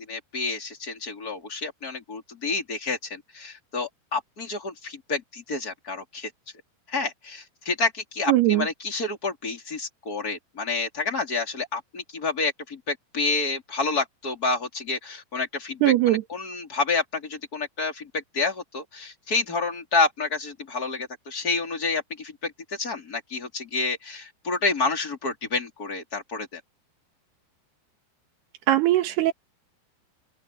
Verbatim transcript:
দিনে পেয়ে এসেছেন সেগুলো অবশ্যই আপনি অনেক গুরুত্ব দিয়েই দেখেছেন। তো আপনি যখন ফিডব্যাক দিতে যান কারো ক্ষেত্রে, হ্যাঁ? সেটাকে কি হুম, আপনি হুম। মানে কিসের উপর বেসিস করেন? মানে থাকে না যে আসলে আপনি কিভাবে একটা ফিডব্যাক পেয়ে ভালো লাগতো বা হচ্ছে গিয়ে কোন একটা হুম, ফিডব্যাক হুম। মানে কোন ভাবে আপনাকে যদি কোন একটা ফিডব্যাক দেয়া হতো, সেই ধরনটা আপনার কাছে যদি ভালো লেগে থাকতো, সেই অনুযায়ী আপনি কি ফিডব্যাক দিতে চান? নাকি হচ্ছে গিয়ে পুরোটাই মানুষের উপর ডিপেন্ড করে তারপরে দেন? আমি আসলে